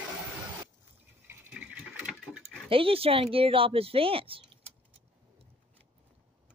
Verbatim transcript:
He's just trying to get it off his fence.